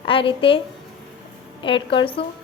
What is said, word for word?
આ રીતે એડ કરશું